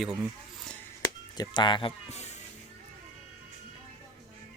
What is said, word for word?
ผมเจ็บตาครับ